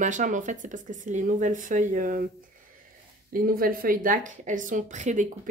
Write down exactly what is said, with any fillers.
Ma chambre, en fait, c'est parce que c'est les nouvelles feuilles, euh, les nouvelles feuilles d'A C, elles sont prédécoupées.